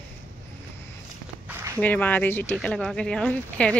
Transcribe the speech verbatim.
मेरे महादेव जी टीका लगवा कर यहाँ कह रहे